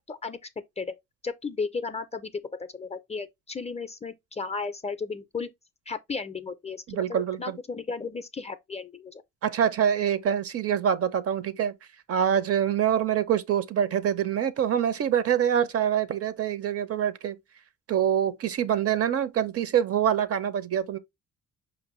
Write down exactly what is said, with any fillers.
तो अनएक्सपेक्टेड है। जब तू देखेगा ना तभी तेरे को पता चलेगा कि एक्चुअली में इसमें क्या ऐसा है जो बिल्कुल हैप्पी एंडिंग होती है इसकी, मतलब बिल्कुल इतना बिल्कुल। कुछ होने के बाद भी इसकी हैप्पी एंडिंग हो जाती अच्छा अच्छा, एक सीरियस बात बताता हूँ, ठीक है। आज मैं और मेरे कुछ दोस्त बैठे थे दिन में, तो हम ऐसे ही बैठे थे यार, चाय वाय पी रहे थे एक जगह पे बैठ के। तो किसी बंदे ने ना गलती से वो वाला गाना बज गया, तुम